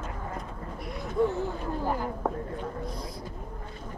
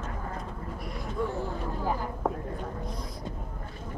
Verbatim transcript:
Yeah.